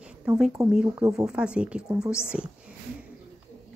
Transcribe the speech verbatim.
Então, vem comigo que eu vou fazer aqui com você.